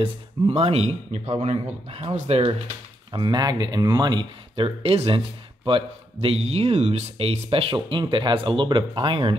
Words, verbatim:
is money. And you're probably wondering, well, how is there a magnet in money? There isn't, but they use a special ink that has a little bit of iron